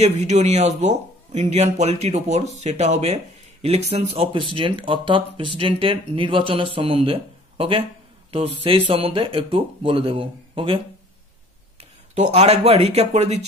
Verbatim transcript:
যে ভিডিও নিয়ে আসবো ইন্ডিয়ান পলিটির উপর, সেটা হবে ইলেকশনস অফ প্রেসিডেন্ট, অর্থাৎ প্রেসিডেন্টের নির্বাচনের সম্বন্ধে। ওকে, তো সেই সম্বন্ধে একটু বলে দেব। ওকে, তো আর একবার রিক্যাপ করে দিচ্ছি